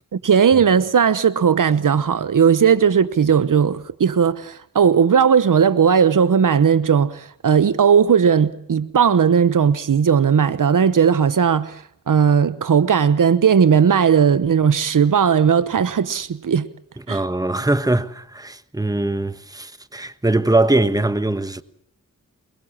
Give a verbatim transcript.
便宜里面算是口感比较好的，有一些就是啤酒就一喝，啊，我我不知道为什么在国外有时候会买那种呃一欧或者一磅的那种啤酒能买到，但是觉得好像嗯、呃口感跟店里面卖的那种十磅的有没有太大区别？嗯，嗯，那就不知道店里面他们用的是什么。